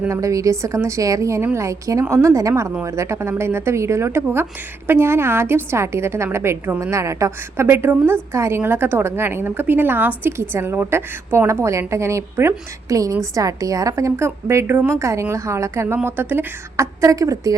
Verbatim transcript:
നമ്മുടെ വീഡിയോസൊക്കെ ഒന്ന് ഷെയർ ചെയ്യാനും ലൈക്ക് ചെയ്യാനും ഒന്നും തന്നെ മറന്നു പോകരുത് കേട്ടോ. അപ്പോൾ നമ്മുടെ ഇന്നത്തെ വീഡിയോയിലോട്ട് പോകാം. ഇപ്പോൾ ഞാൻ ആദ്യം സ്റ്റാർട്ട് ചെയ്തിട്ട് നമ്മുടെ ബെഡ്റൂമിൽ നിന്നാണ് കേട്ടോ. അപ്പോൾ ബെഡ്റൂമിൽ നിന്ന് കാര്യങ്ങളൊക്കെ തുടങ്ങുകയാണെങ്കിൽ നമുക്ക് പിന്നെ ലാസ്റ്റ് കിച്ചണിലോട്ട് പോണ പോലെയാണ് കേട്ടോ ഞാൻ എപ്പോഴും ക്ലീനിങ് സ്റ്റാർട്ട് ചെയ്യാറ്. അപ്പോൾ നമുക്ക് ബെഡ്റൂമും കാര്യങ്ങളും ഹാളൊക്കെ ആകുമ്പോൾ മൊത്തത്തിൽ അത്രയ്ക്ക് വൃത്തി